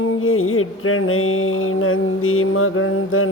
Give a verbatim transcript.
ஈற்றனை Nandi மகழ்ந்தன்